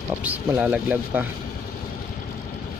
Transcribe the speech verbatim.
Oops, malalaglag pa.